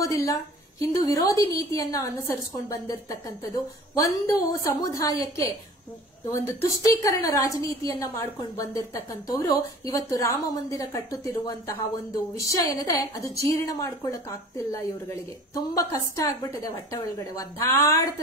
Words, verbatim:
ಹಿಂದೂ ವಿರೋಧಿ ನೀತಿಯನ್ನ ಅನುಸರಿಸಿಕೊಂಡು ಬಂದಿರತಕ್ಕಂಥದ್ದು, ಒಂದು ಸಮುದಾಯಕ್ಕೆ ಒಂದು ತುಷ್ಟೀಕರಣ ರಾಜನೀತಿಯನ್ನ ಮಾಡ್ಕೊಂಡು ಬಂದಿರತಕ್ಕಂಥವ್ರು ಇವತ್ತು ರಾಮ ಮಂದಿರ ಕಟ್ಟುತ್ತಿರುವಂತಹ ಒಂದು ವಿಷಯ ಏನಿದೆ ಅದು ಜೀರ್ಣ ಮಾಡ್ಕೊಳ್ಳಕ್ ಆಗ್ತಿಲ್ಲ. ಇವ್ರುಗಳಿಗೆ ತುಂಬಾ ಕಷ್ಟ ಆಗ್ಬಿಟ್ಟಿದೆ, ಹೊಟ್ಟೆ ಒಳಗಡೆ ಒದ್ದಾಡ್ತ